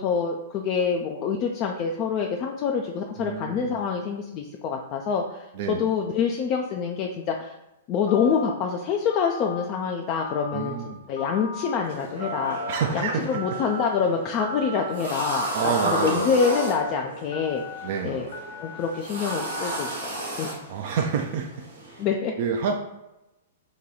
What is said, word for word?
더 그게 뭔가 의도치 않게 서로에게 상처를 주고 상처를 받는 음. 상황이 생길 수도 있을 것 같아서 네네. 저도 늘 신경 쓰는 게 진짜 뭐 "너무 바빠서 세수도 할 수 없는 상황이다." 그러면은 음. 진짜 "양치만이라도 해라. 양치도 못한다." 그러면 "가글이라도 해라." 아 그리고 네네. 냄새는 나지 않게 네네. 네 좀 그렇게 신경을 쓰고 있어요. 아. 네. 그 하